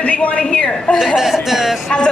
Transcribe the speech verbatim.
What do you want to hear? The, the, the, How's